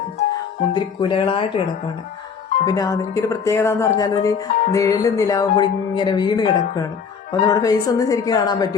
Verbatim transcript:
മുന്തിരിക്കുലകളായിട്ട് കിടക്കുകയാണ്. പിന്നെ എനിക്കൊരു പ്രത്യേകത എന്ന് പറഞ്ഞാൽ ഒരു നിഴലും നിലാവും കൂടി ഇങ്ങനെ വീണ് കിടക്കുകയാണ്. അപ്പോൾ നമ്മുടെ ഫേസ് ഒന്നും ശരിക്കും കാണാൻ പറ്റും.